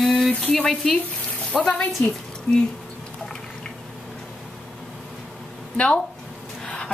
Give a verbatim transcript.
Uh, can you get my teeth? What about my teeth? Mm. No?